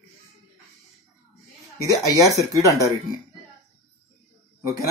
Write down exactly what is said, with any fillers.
ఇది IR circuit అంటారు వీటిని. ఓకేనా?